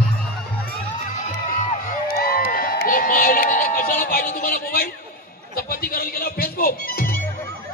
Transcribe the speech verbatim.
कशाला पाहिजे तुम्हाला मोबाईल? चपाती करायला गेला फेसबुक